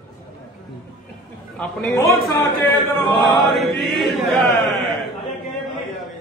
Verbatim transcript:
अपनी दरबार की जय।